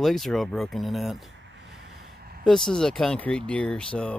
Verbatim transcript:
Legs are all broken in that. This is a concrete deer, so